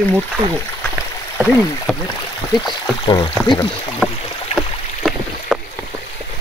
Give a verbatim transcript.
못 뜨고 배치 배치 배치